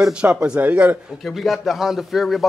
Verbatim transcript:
Where the choppers at? You got it. Okay, we got the Honda Fury about